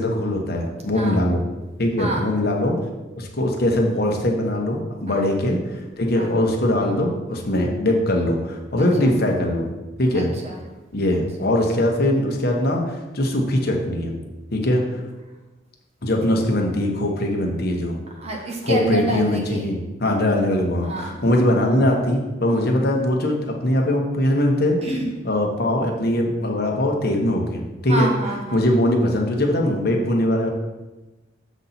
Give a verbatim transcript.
घोल होता है वो हाँ मिला लो, ठीक है, वो हाँ मिला लो, उसको उसके ऐसे बॉल्स टाइप बना लो बड़े के, ठीक है, और उसको डाल दो उसमें डिप कर लो और फिर डीप फ्राई कर लो, ठीक है अच्छा ये। और उसके बाद फिर उसके बाद ना जो सूखी चटनी है, ठीक है, जो अपने उसकी बनती है खोपरे की बनती है, जो इसके खोपरे की मिर्ची की, हाँ डालने वाले वो हाँ। मुझे बनाने आती, पर मुझे पता है वो जो अपने यहाँ पे वो पैसे मिलते हैं पाव, अपने ये बड़ा पाव तेल में हो गए, ठीक है, मुझे वो नहीं पसंद। तुझे पता मुंबई पुणे वाला